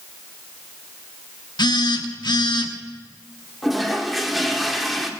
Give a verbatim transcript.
(no speech)